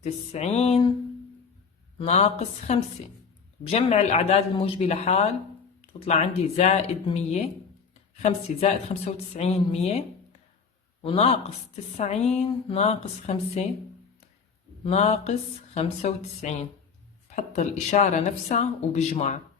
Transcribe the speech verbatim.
تسعين ناقص خمسة. بجمع الأعداد الموجبة لحال تطلع عندي زائد مية، خمسة زائد خمسة وتسعين مية، وناقص تسعين ناقص خمسة ناقص خمسة وتسعين. بحط الإشارة نفسها وبجمع.